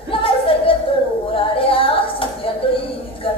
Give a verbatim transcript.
Mas é que eu tô no horário, assim, é